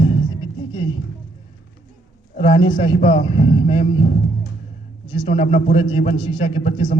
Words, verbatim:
बित्ती की रानी साहिबा मैम, जिन्होंने अपना पूरा जीवन शिक्षा के प्रति